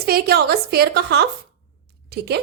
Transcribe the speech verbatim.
फिर क्या होगा, स्फेयर का हाफ, ठीक है।